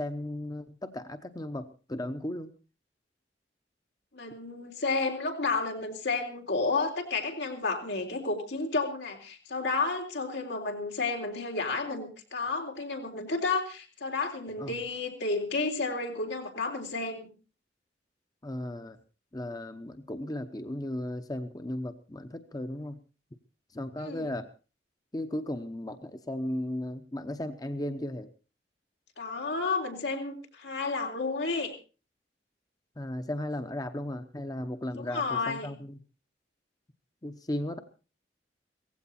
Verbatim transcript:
xem tất cả các nhân vật từ đầu đến cuối luôn? Mình xem lúc đầu là mình xem của tất cả các nhân vật nè, cái cuộc chiến chung nè. Sau đó sau khi mà mình xem, mình theo dõi, mình có một cái nhân vật mình thích á, sau đó thì mình Ờ, đi tìm cái series của nhân vật đó mình xem. ờ, là cũng là kiểu như xem của nhân vật bạn thích thôi đúng không? Sau có cái Ừ, là cái cuối cùng bạn lại xem, bạn có xem Endgame chưa hề? có, mình xem hai lần luôn ấy. À, xem hai lần ở rạp luôn à hay là một lần Đúng rạp rồi xong rồi. xong? Xuyên quá ta.